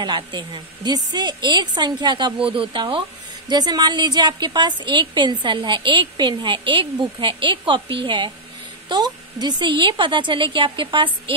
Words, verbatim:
कहलाते हैं, जिससे एक संख्या का बोध होता हो। जैसे मान लीजिए आपके पास एक पेंसिल है, एक पेन है, एक बुक है, एक कॉपी है, तो जिससे ये पता चले कि आपके पास